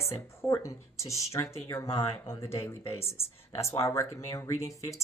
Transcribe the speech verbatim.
It's important to strengthen your mind on the daily basis. That's why I recommend reading fifteen